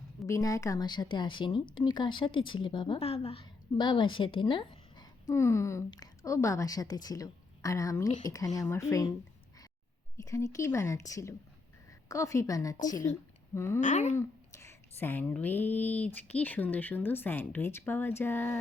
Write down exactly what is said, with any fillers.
বিনায়ক আমার সাথে আসেনি। তুমি কার সাথে ছিলে বাবা? বাবা বাবার সাথে না? হুম, ও বাবার সাথে ছিল। আর আমি এখানে আমার ফ্রেন্ড এখানে কি বানাচ্ছিল? কফি বানাচ্ছিল। হুম, স্যান্ডউইচ, কি সুন্দর সুন্দর স্যান্ডউইচ পাওয়া যায়।